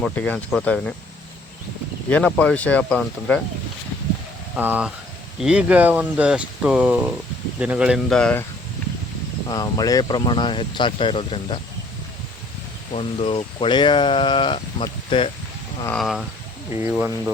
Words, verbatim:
ಒಟ್ಟಿಗೆ ಹಂಚ್ಕೊಳ್ತಾ ಇದ್ದೀನಿ. ಏನಪ್ಪ ವಿಷಯಪ್ಪ ಅಂತಂದರೆ, ಈಗ ಒಂದಷ್ಟು ದಿನಗಳಿಂದ ಮಳೆಯ ಪ್ರಮಾಣ ಹೆಚ್ಚಾಗ್ತಾ ಇರೋದ್ರಿಂದ ಒಂದು ಕೊಳೆಯ ಮತ್ತು ಈ ಒಂದು